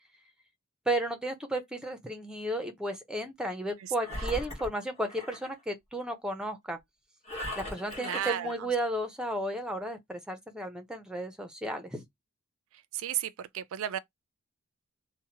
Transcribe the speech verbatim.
Pero no tienes tu perfil restringido y, pues, entran y ven cualquier Exacto. información, cualquier persona que tú no conozcas. Las personas tienen que ser muy Claro. cuidadosas hoy a la hora de expresarse realmente en redes sociales. Sí, sí, porque, pues, la verdad